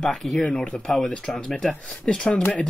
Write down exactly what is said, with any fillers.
back here in order to power this transmitter. This transmitter